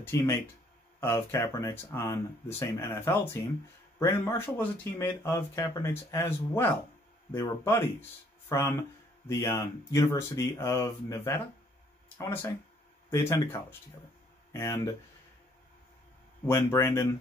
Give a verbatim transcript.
a teammate of Kaepernick's on the same N F L team. Brandon Marshall was a teammate of Kaepernick's as well. They were buddies from the um, University of Nevada, I want to say. They attended college together. And when Brandon